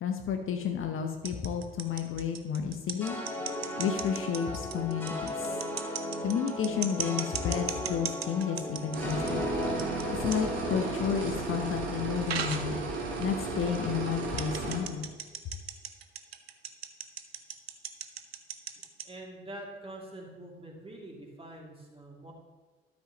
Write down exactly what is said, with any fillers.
Transportation allows people to migrate more easily, which reshapes communities. Communication then spreads those changes even faster. It's like culture is constantly moving on, not staying in one place anymore. And that constant movement really defines uh,